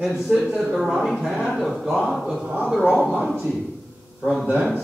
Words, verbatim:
and sits at the right hand of God the Father Almighty. From thence